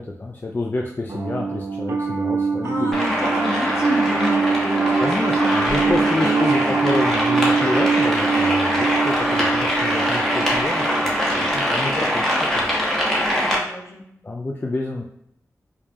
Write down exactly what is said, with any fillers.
Это там вся эта узбекская семья, тридцать человек собиралась с вами гулять. Конечно, мы просто не вспомнили, которые не начали. Там будь любезен